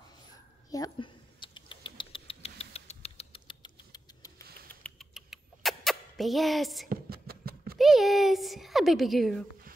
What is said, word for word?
Yep. Beyaz. Beyaz. Hi, baby girl.